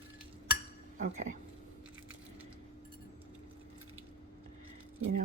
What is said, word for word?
Okay. You know,